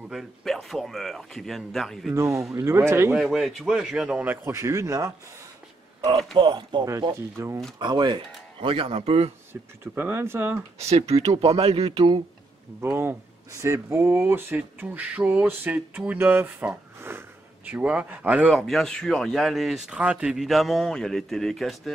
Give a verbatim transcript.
Nouvelles performeurs qui viennent d'arriver. Non, une nouvelle ouais, série Ouais, ouais, tu vois, je viens d'en accrocher une là. Hop, hop, hop, bah, hop. Dis donc. Ah ouais, regarde un peu. C'est plutôt pas mal ça. C'est plutôt pas mal du tout. Bon. C'est beau, c'est tout chaud, c'est tout neuf. Tu vois. Alors, bien sûr, il y a les strates évidemment, il y a les Telecaster.